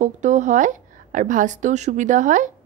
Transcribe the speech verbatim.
পোকতেও হয় আর ভাজতেও সুবিধা হয়।